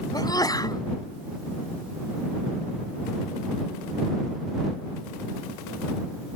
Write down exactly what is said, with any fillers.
(no speech)